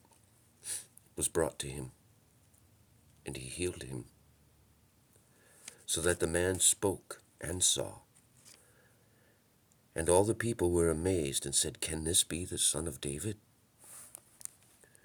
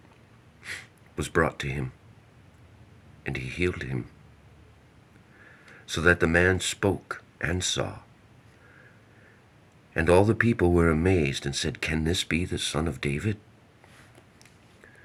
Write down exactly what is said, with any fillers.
was brought to him, and he healed him, so that the man spoke and saw. And all the people were amazed and said, "Can this be the Son of David?"